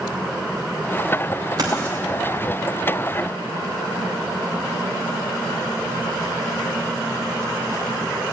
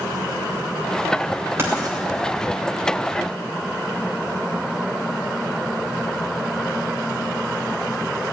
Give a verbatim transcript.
(no speech)